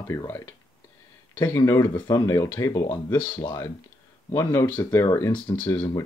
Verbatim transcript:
copyright. Taking note of the thumbnail table on this slide, one notes that there are instances in which